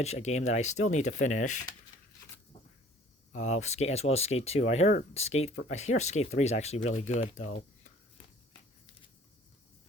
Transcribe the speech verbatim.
a game that I still need to finish. Uh, Skate as well as Skate two. I hear Skate I hear Skate three is actually really good though.